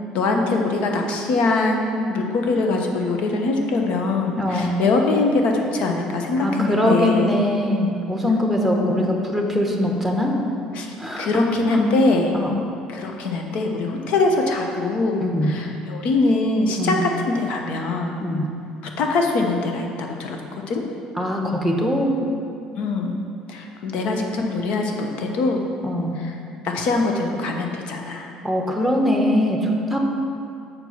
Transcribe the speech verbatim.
너한테 우리가 낚시한 물고기를 가지고 요리를 해주려면 어. 에어비앤비가 좋지 않을까 생각했는데. 아, 그러겠네. 오 성급에서 우리가 불을 피울 순 없잖아? 그렇긴 한데 어. 그렇긴 한데 우리 호텔에서 자고 음. 요리는 시장 같은 데 가면 음. 부탁할 수 있는 데가 있다고 들었거든? 아, 거기도? 응. 내가 직접 요리하지 못해도 어. 낚시한 거 들고 가면 되잖아. 어, 그러네. 좋다.